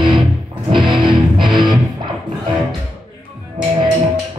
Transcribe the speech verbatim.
(no speech)